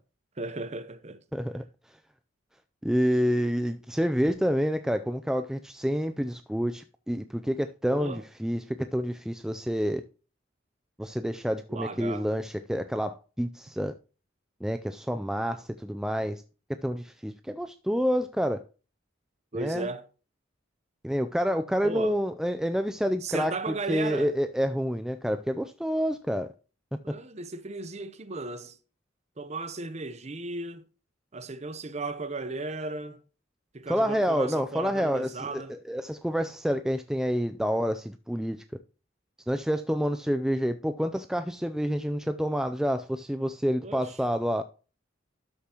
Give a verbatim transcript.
E, e cerveja também, né, cara? Como que é algo que a gente sempre discute e por que que é tão Pô, difícil, por que que é tão difícil você você deixar de comer aquele largar. lanche, aque- aquela pizza, né, que é só massa e tudo mais. Por que é tão difícil? Porque é gostoso, cara, Pois né? é. Que nem o cara, o cara Pô, não, ele não é viciado em crack sentar com a porque galera. é, é- é ruim, né, cara? Porque é gostoso, cara. Ah, nesse friozinho aqui, mano. Tomar uma cervejinha, acender um cigarro com a galera, ficar Fala a jogando real, conversa não, fala a fora real. Ess- finalizada. Essas conversas sérias que a gente tem aí da hora, assim, de política. Se nós estivéssemos tomando cerveja aí, pô, quantas caixas de cerveja a gente não tinha tomado já? Se fosse você ali do Oxe, passado lá.